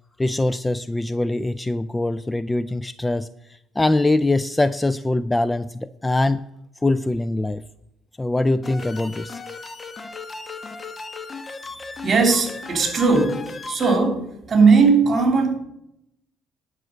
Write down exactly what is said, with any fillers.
resources, visually achieve goals, reducing stress, and lead a successful, balanced, and fulfilling life. So, what do you think about this? Yes, it's true. So, the main common